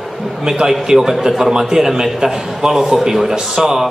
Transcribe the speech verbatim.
Me kaikki opettajat varmaan tiedämme, että valokopioida saa.